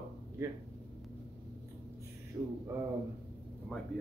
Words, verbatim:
Yeah. Shoot, um, it might be